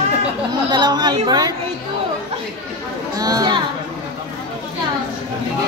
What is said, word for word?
Dalawang Albert. Ah.